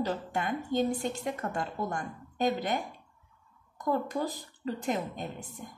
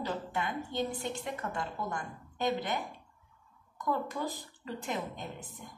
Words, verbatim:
on dörtten yirmi sekize kadar olan evre korpus luteum evresi.